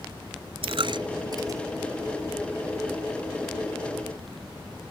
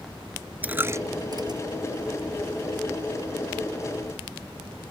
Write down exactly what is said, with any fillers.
(no speech)